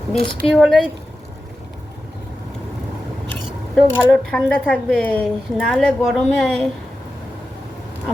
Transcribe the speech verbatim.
বৃষ্টি হলেই তো ভালো ঠান্ডা থাকবে, নাহলে গরমে